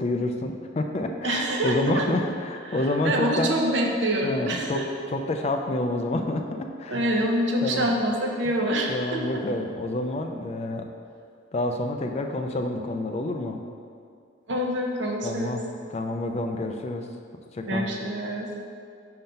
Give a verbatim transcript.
Buyurursun. O zaman o zaman Ve çok onu da çok bekliyorum. evet, çok çok da şey yapmayalım o zaman. Evet, onu çok şey Tamam. yapmasak iyi olur. Tamam bakalım. O zaman eee, daha sonra tekrar konuşalım bu konuları, olur mu? Olur, konuşuruz. Tamam. Tamam bakalım, görüşürüz. Hoşça kal. Görüşürüz.